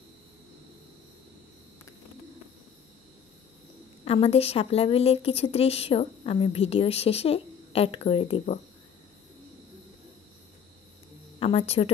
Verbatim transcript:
আমাদের শাপলা বিলের কিছু দৃশ্য আমি ভিডিওর শেষে অ্যাড করে দিব। আমার ছোট